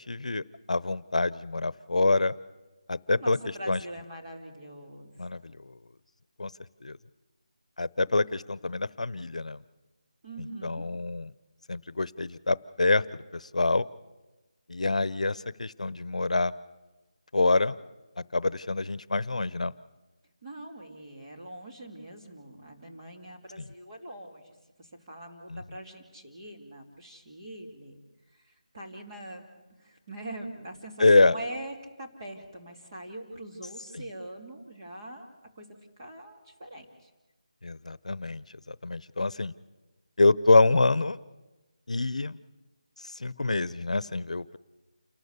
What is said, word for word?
tive a vontade de morar fora, até pela Nossa, o questão acho Brasil é que maravilhoso. maravilhoso, com certeza. Até pela questão também da família, né. Então, Uhum. sempre gostei de estar perto do pessoal, e aí essa questão de morar fora acaba deixando a gente mais longe, né. Não, e é longe mesmo. Alemanha, Sim. Brasil é longe. Se você falar muda para Uhum. Argentina, para o Chile, tá ali na né, a sensação É, é que tá perto, mas saiu, cruzou o sim, oceano, já a coisa fica diferente. exatamente, exatamente. Então assim, eu tô há um ano e cinco meses, né, sem ver o